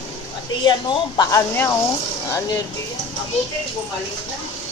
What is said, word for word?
Pati yan, oh, paan niya, oh. Allergy yan. Mabuti, gumaling na.